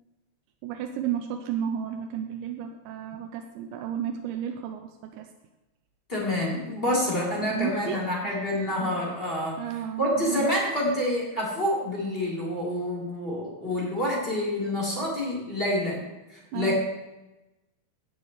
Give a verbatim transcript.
وبحس بالنشاط في النهار، لكن بالليل ببقى بكسل بقى، أول ما يدخل الليل خلاص بكسل. تمام، بصرة أنا كمان أنا أحب النهار. آه اه كنت زمان كنت أفوق بالليل و... و... والوقت نشاطي ليلا، لكن اه